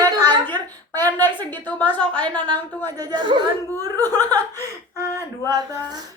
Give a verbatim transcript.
Anjir, pengen naik segitu masuk ayo nanang tuh ngajajaran guru. Ah, dua tah.